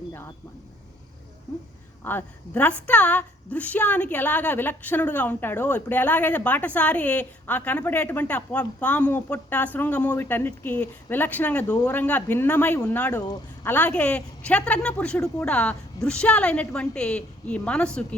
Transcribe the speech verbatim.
ఆత్మ. ద్రష్ట దృశ్యానికి ఎలాగా విలక్షణుడుగా ఉంటాడో, ఇప్పుడు ఎలాగైతే బాటసారి ఆ కనపడేటువంటి ఆ పాము, పొట్ట, శృంగము వీటన్నిటికీ విలక్షణంగా దూరంగా భిన్నమై ఉన్నాడో, అలాగే క్షేత్రజ్ఞ పురుషుడు కూడా దృశ్యాలైనటువంటి ఈ మనస్సుకి